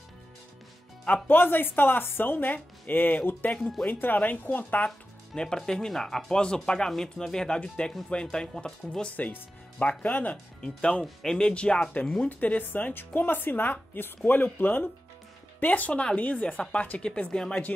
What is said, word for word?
Após a instalação, né, é, o técnico entrará em contato, né, para terminar. Após o pagamento, na verdade, o técnico vai entrar em contato com vocês. Bacana? Então, é imediato, é muito interessante. Como assinar? Escolha o plano, personalize essa parte aqui para eles ganharem mais dinheiro.